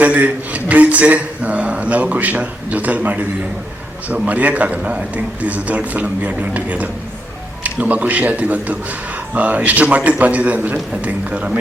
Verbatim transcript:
ಪ್ರೀತ್ಸೆ ಲವಕುಶ ಜೊತೆಲಿ ಮಾಡಿದ್ವಿ. So ಮರೆಯೋಕ್ಕಾಗಲ್ಲ. I think this is third film we are doing together. ತುಂಬ ಖುಷಿ ಆಯ್ತು ಇವತ್ತು ಇಷ್ಟು ಮಟ್ಟಿಗೆ ಬಂದಿದೆ ಅಂದರೆ. I think Ramesh